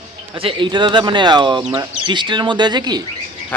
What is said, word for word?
আচ্ছা এইটা দাদা মানে ক্রিস্টালের মধ্যে আছে কি?